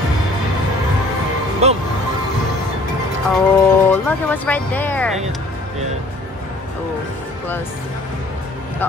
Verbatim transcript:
Boom! Oh, look, it was right there. Yeah. Oh, close.